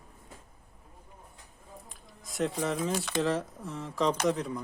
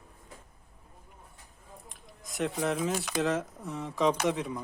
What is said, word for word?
Seflərimiz belə qabda bir manat.